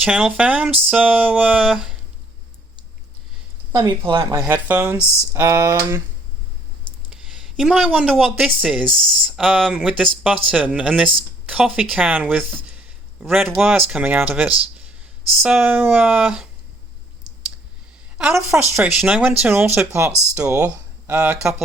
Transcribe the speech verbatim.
channel fam. So uh, let me pull out my headphones. Um, you might wonder what this is, um, with this button and this coffee can with red wires coming out of it. So, uh, out of frustration, I went to an auto parts store uh, a couple